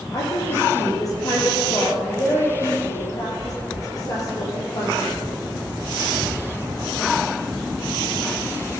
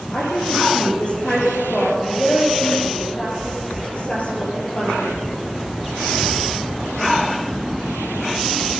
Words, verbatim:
I think the key is kind of short and very easy to practice successful and functioning.